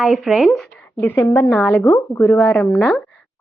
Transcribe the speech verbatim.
hi friends, December నాలుగు గురువారంన